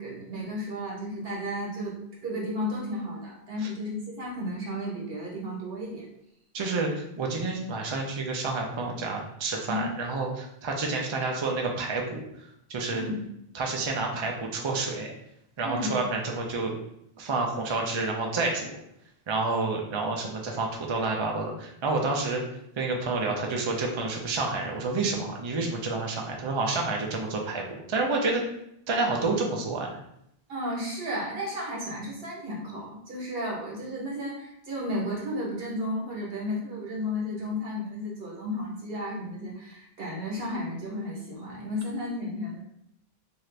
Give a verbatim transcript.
每个说了，就是大家就各个地方都挺好的，但是就是西餐可能稍微比别的地方多一点。就是我今天晚上去一个上海朋友家吃饭，然后他之前去他家做那个排骨，就是嗯他是先拿排骨焯水，然后焯完嗯，水之后就放红烧汁，然后再煮，然后然后什么再放土豆乱七八糟的。然后我当时跟一个朋友聊，他就说这朋友是个上海人，我说为什么啊？你为什么知道他是上海？他说好像上海人就这么做排骨，但是我觉得大家好像都这么做哎。嗯，是，在上海喜欢吃酸甜口，就是我就是那些就美国特别不正宗或者北美特别不正宗的那些中餐里面那些左宗棠鸡啊什么那些，感觉上海人就会很喜欢，因为酸酸甜甜的。